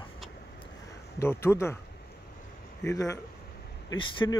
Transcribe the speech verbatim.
do tuda i da istini